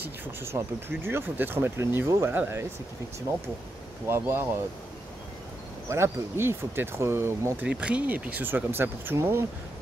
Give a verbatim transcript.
Il faut que ce soit un peu plus dur, il faut peut-être remettre le niveau, voilà, bah ouais, c'est qu'effectivement pour, pour avoir, euh, voilà, peu, oui, il faut peut-être euh, augmenter les prix et puis que ce soit comme ça pour tout le monde.